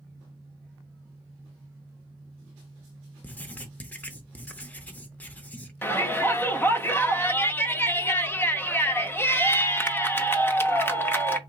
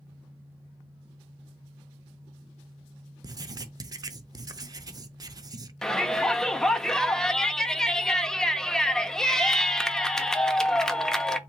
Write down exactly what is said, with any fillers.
Awesome, awesome.